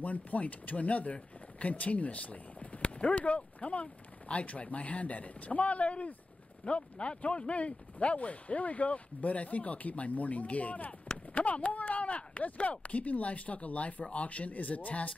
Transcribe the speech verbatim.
one point to another continuously. Here we go. Come on. I tried my hand at it. Come on, ladies. Nope, not towards me. That way. Here we go. But I think I'll keep my morning gig. Come on, move it on out. Let's go. Keeping livestock alive for auction is a task